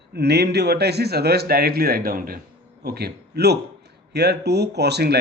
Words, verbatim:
name the vertices, otherwise directly write down it. Okay, look, here two crossing lines.